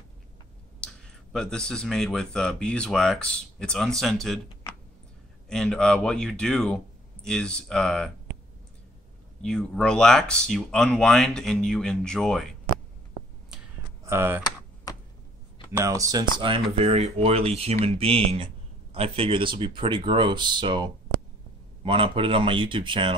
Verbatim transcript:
But this is made with uh, beeswax. It's unscented. And uh, what you do is uh, you relax, you unwind, and you enjoy. Uh, now, since I'm a very oily human being, I figure this will be pretty gross, so why not put it on my YouTube channel?